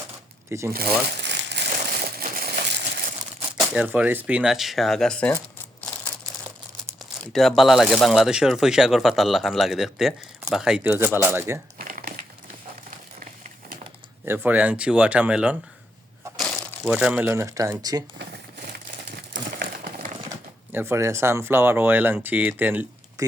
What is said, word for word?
Kitchen towel. এরপরে spinach শাক আছে, এটা ভালো লাগে, বাংলাদেশের ফৈশাগর পাতার লাখান লাগে দেখতে বা খাইতেও যে ভালো লাগে। এরপরে আনছি ওয়াটারমেলন, ওয়াটারমেলন একটা আনছি। এরপরে সানফ্লাওয়ার অয়েল আনছি তিন